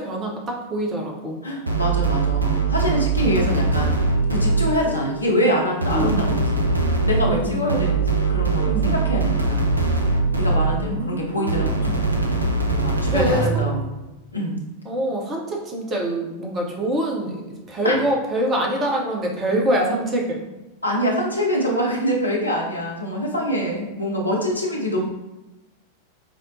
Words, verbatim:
변화가 딱 보이더라고. 맞아 맞아. 사진을 찍기 위해서는 약간 그 집중을 해야 되잖아. 이게 왜 안 한다 안 한다는 거지. 내가 왜 찍어야 되는지 그런 걸 생각해야 되니까. 네가 말한 대로 그런 게 보이더라고. 그래서 응. 어 산책 진짜 뭔가 좋은 별거 별거 아니다라 그러는데 별거야 산책은. 아니야 산책은 정말 근데 별게 아니야. 정말 세상에 뭔가 멋진 취미지. 너